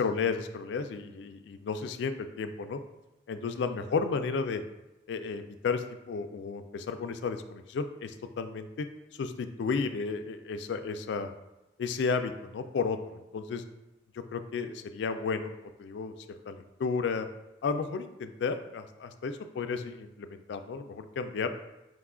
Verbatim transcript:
scrolleas y scrolleas y y y no se siente el tiempo, ¿no? Entonces, la mejor manera de, eh, evitar este tipo o empezar con esa desconexión es totalmente sustituir, eh, eh, esa esa ese hábito, ¿no? Por otro. Entonces, yo creo que sería bueno, como te digo, cierta lectura, a lo mejor intentar, has hasta eso podrías implementar, ¿no? A lo mejor cambiar